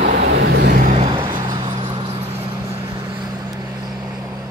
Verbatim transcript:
(no speech)